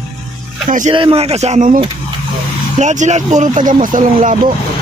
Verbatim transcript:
Ah, sila yung mga kasama mo. Lahat sila puro taga Masalong Labo.